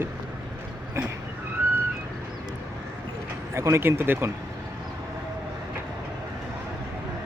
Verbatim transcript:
এখনই কিন্তু দেখুন